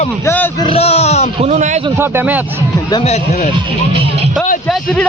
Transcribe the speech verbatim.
जय श्रीराम. कुणून आहे अजून था डॅमेज डॅमेज डॅमेज जय श्रीराम.